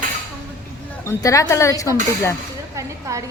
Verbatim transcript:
ಒಂಥರ ಕಲರ್ ಹಚ್ಕೊಂಡ್ಬಿಟ್ಟಿದ್ಲ.